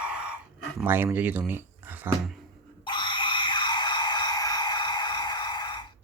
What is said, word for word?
ไมค์มันจะอยู่ตรงนี้ฟัง